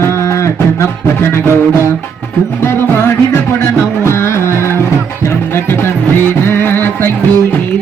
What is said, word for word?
ಚೆನ್ನಪ್ಪ ಚನಗೌಡ ಸುಂದರ ಮಾಡಿದ ಕೊಡನವ್ವ ಚಂದಕ ತಂದಿನ ತಂಗಿ